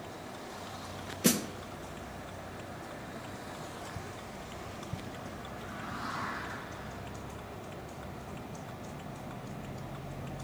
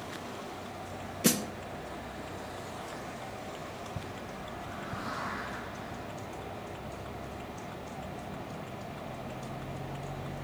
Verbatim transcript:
(no speech)